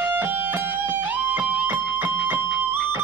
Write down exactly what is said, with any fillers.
(no speech)